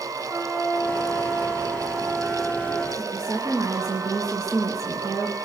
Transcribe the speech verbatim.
Super nice and easy scenes, you know.